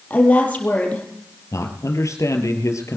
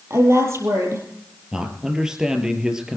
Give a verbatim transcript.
A last word. Not understanding his